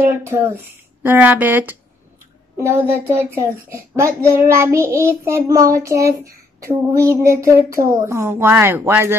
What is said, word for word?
Turtles. The rabbit. No, the turtles. But the rabbit eats and marches to win the turtles. Oh, why? Why the